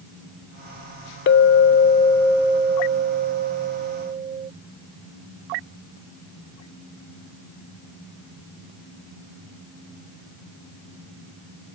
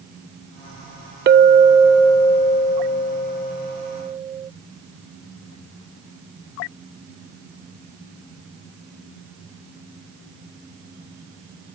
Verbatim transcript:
(no speech)